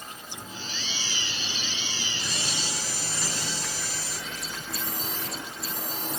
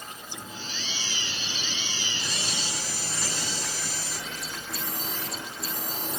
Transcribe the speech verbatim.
(no speech)